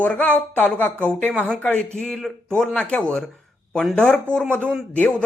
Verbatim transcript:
कोरगाव तालुका कवठे महांकाळ येथील टोल नाक्यावर पंढरपूरमधून देव